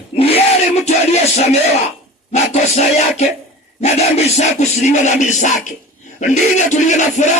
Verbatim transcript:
Ni heri mtu aliyesamehewa makosa yake na dhambi zake kusiliwa dhambi zake. Ndivyo tulivyo na furaha.